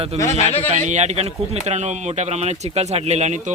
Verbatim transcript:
तुम्ही या ठिकाणी या ठिकाणी खूप मित्रांनो मोठ्या प्रमाणात चिखल साठलेला आणि तो